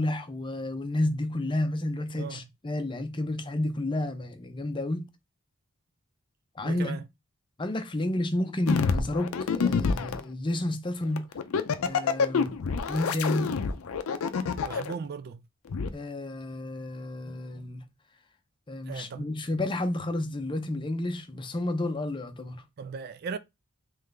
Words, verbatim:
صالح و- والناس دي كلها، مثلا الواد سيد اه. شغال، العيال كبرت، العيال دي كلها ما- يعني جامده قوي. وايه عندك كمان؟ عندك في الانجليش ممكن ذا روك، جيسون ستاثام، آم، مين تاني؟ بحبهم برضو. آم، آم، آه مش طب. مش في بالي حد خالص دلوقتي من الانجليش، بس هم دول اللي يعتبر. طب ايه رأيك